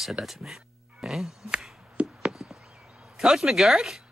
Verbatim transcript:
said that to me. Okay. Coach McGurk?